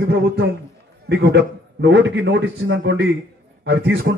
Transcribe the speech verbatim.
ప్రభుత్వం మీకు నోటికి నోట్ ఇచ్చింది అనుకోండి, అవి తీసుకుంటారు.